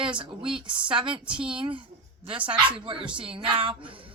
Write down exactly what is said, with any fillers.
Is week seventeen. This actually what you're seeing now